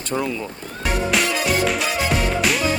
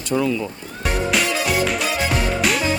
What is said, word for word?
저런 거.